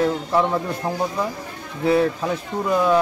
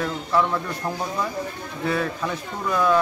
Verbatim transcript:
কারোর মাধ্যমে সংবাদ পায় যে খালিশপুর